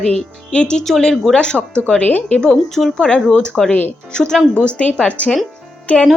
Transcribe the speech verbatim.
এটি চুলের গোড়া শক্ত করে এবং চুল পড়া রোধ করে। সুতরাং বুঝতেই পারছেন কেন